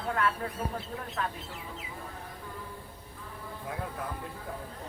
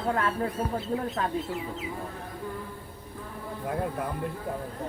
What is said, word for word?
আপনার সম্পত্তি মানে তাদের সম্পত্তি। দাম বেশি।